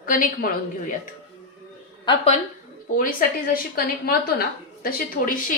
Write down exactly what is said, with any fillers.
कणिक मळून घेऊयात. आपण पोळीसाठी जशी कणिक मळतो ना तशी थोडीशी